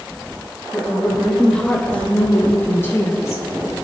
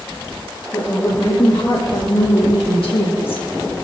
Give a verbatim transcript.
Her overbreaking heart found no relief in tears.